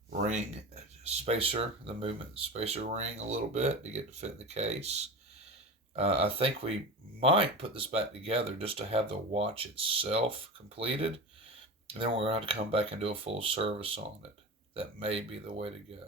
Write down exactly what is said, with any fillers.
ring spacer, the movement spacer ring a little bit to get to fit in the case. Uh, I think we might put this back together just to have the watch itself completed. And then we're going to have to come back and do a full service on it. That may be the way to go.